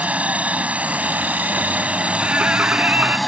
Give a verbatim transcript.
(no speech)